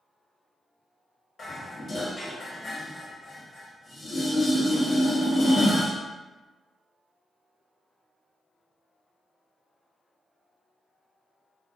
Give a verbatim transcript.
(no speech)